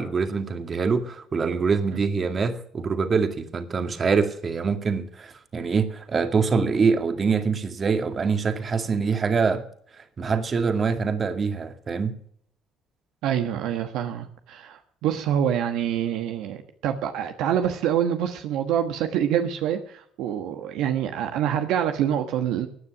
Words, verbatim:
الالجوريزم انت مديها له، والالجوريزم دي هي ماث وبروبابيلتي، فانت مش عارف هي ممكن يعني ايه آه، توصل لايه، او الدنيا تمشي ازاي، او بأنهي شكل. حاسس ان دي حاجه محدش يقدر ان هو يتنبأ بيها، فاهم؟ ايوه ايوه فاهمك. بص هو يعني طب تعالى بس الأول نبص الموضوع بشكل إيجابي شوية، ويعني أنا هرجع لك لنقطة